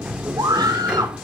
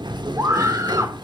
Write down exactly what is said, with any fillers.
(no speech)